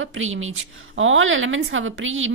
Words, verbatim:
a pre-image. All elements have a pre-image